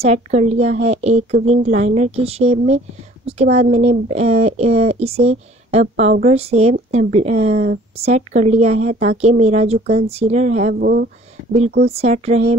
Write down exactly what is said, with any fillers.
Set कर लिया है एक विंग लाइनर की शेप में। उसके बाद मैंने इसे पाउडर से सेट कर लिया है ताकि मेरा जो कंसीलर है वो बिल्कुल सेट रहे।